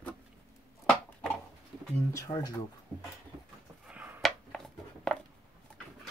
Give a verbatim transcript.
in charge of